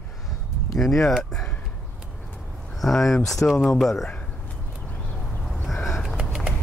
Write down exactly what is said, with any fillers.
And yet, I am still no better.